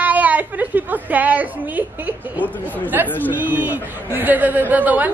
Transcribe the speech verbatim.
I finished people's dash. Me. That's me. The, the, the, the one